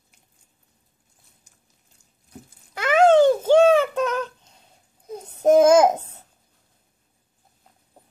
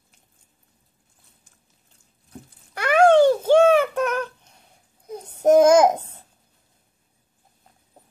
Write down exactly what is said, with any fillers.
I get this.